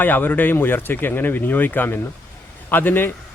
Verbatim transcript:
അവരുടെയും ഉയർച്ചയ്ക്ക് എങ്ങനെ വിനിയോഗിക്കാമെന്നും അതിന്